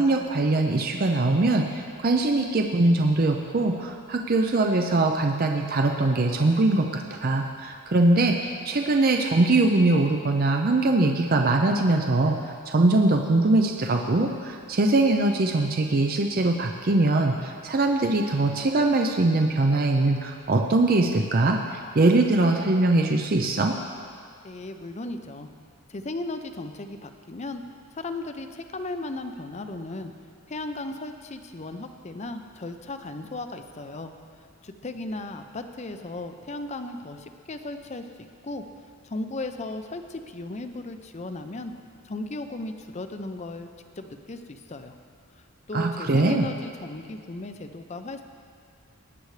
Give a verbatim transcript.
학력 관련 이슈가 나오면 관심 있게 보는 정도였고 학교 수업에서 간단히 다뤘던 게 전부인 것 같아. 그런데 최근에 전기요금이 오르거나 환경 얘기가 많아지면서 점점 더 궁금해지더라고. 재생에너지 정책이 실제로 바뀌면 사람들이 더 체감할 수 있는 변화에는 어떤 게 있을까? 예를 들어 설명해 줄 수 있어? 네, 물론이죠. 재생에너지 정책이 바뀌면 사람들이 체감할 만한 변화로는 태양광 설치 지원 확대나 절차 간소화가 있어요. 주택이나 아파트에서 태양광을 더 쉽게 설치할 수 있고, 정부에서 설치 비용 일부를 지원하면 전기요금이 줄어드는 걸 직접 느낄 수 있어요. 또 아, 그래? 재생에너지 전기 구매 제도가 활,